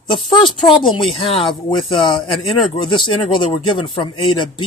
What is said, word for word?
The first problem we have with uh, an integral, this integral that we're given from a to b